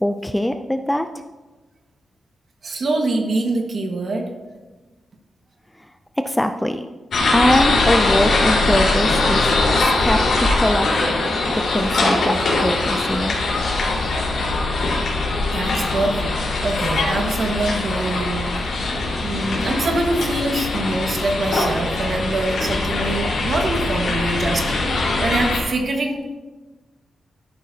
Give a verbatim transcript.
Okay with that? Slowly being the keyword. Exactly. I am a work in progress who's skeptical of the concept of progress, you know. That's perfect. Okay, I'm someone who mm, I'm someone who feels most like myself when I'm learning something new, not informally, just when I'm figuring